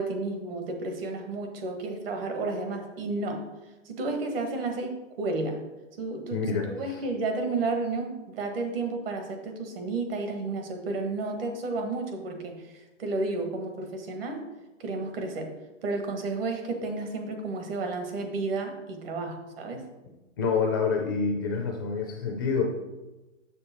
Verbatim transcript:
de ti mismo, te presionas mucho, quieres trabajar horas de más y no. Si tú ves que se hacen las seis, cuelga. Si tú, si tú Mira, ves que ya terminó la reunión, date el tiempo para hacerte tu cenita, ir al gimnasio, pero no te absorbas mucho porque, te lo digo, como profesional queremos crecer, pero el consejo es que tengas siempre como ese balance de vida y trabajo, ¿sabes? no, Laura, y tienes razón en ese sentido.